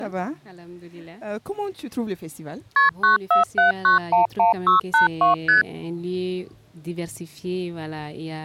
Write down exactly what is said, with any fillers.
Ça va? Alhamdoulilah. Euh, comment tu trouves le festival? Bon, le festival, je trouve quand même que c'est un lieu diversifié. Voilà, il y a